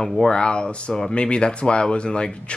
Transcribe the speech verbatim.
wore out, so maybe that's why I wasn't like